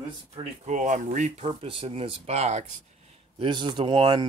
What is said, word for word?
This is pretty cool. I'm repurposing this box. This is the one